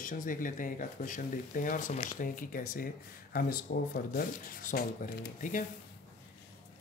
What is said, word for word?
Questions देख लेते हैं, एक आध क्वेश्चन देखते हैं और समझते हैं कि कैसे हम इसको फर्दर सॉल्व करेंगे। ठीक है,